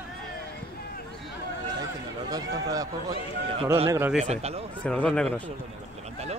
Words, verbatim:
Los dos están fuera de juego. Los dos negros, dice. Sí, los dos negros. Levántalo.